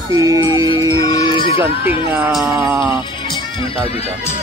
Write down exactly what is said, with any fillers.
si higanting uh, ano tawag dito?